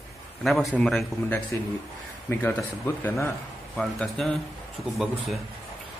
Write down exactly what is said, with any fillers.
Kenapa saya merekomendasikan bengkel tersebut? Karena kualitasnya cukup bagus ya.